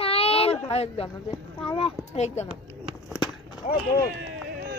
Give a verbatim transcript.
एक दाना दे, एक दाना।